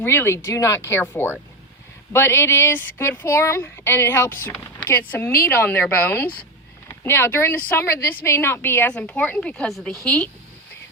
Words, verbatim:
really do not care for it. But it is good for them, and it helps get some meat on their bones. Now, during the summer, this may not be as important because of the heat.